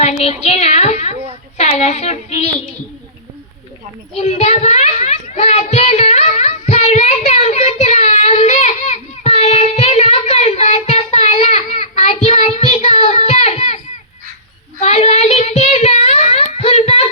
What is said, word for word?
पाण्याचे नाव साला सुटली. जिंदाबाद माते नाव सर्वात चमकत रांगे, पाण्याचे नाव कळंबाचा पाला, आदिवासी गावचर. कालवालीचे नाव फुलबाग